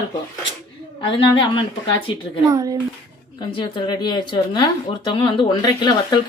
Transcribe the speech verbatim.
இருக்கும். அதனால அம்மா இப்போ காய்ச்சிட்டு இருக்கிறேன். கஞ்சி வத்தல் ரெடி ஆயிடுச்சு வருங்க. ஒருத்தவங்க வந்து ஒன்றரை கிலோ வத்தல்